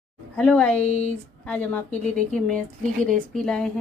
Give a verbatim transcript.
Hello guys, आज हम आपके लिए देखिए मछली की रेसिपी लाए हैं।